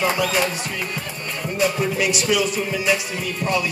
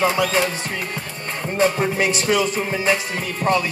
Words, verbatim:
On my down the street, when leopard makes squirrels swimming next to me, probably